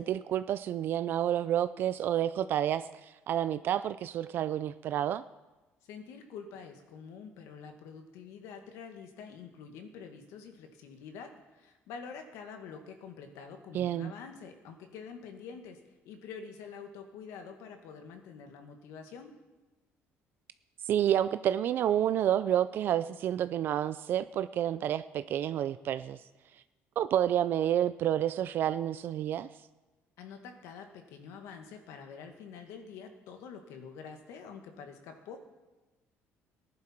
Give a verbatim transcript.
sentir culpa si un día no hago los bloques o dejo tareas a la mitad porque surge algo inesperado? Sentir culpa es común, pero la productividad realista incluye imprevistos y flexibilidad. Valora cada bloque completado como un Bien, avance, aunque queden pendientes, y prioriza el autocuidado para poder mantener la motivación. sí, aunque termine uno o dos bloques, a veces siento que no avancé porque eran tareas pequeñas o dispersas. ¿Cómo podría medir el progreso real en esos días? Anota cada pequeño avance para ver al final del día todo lo que lograste, aunque parezca poco.